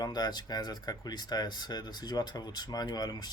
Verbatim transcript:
K N Z K kulista jest dosyć łatwa w utrzymaniu, ale musicie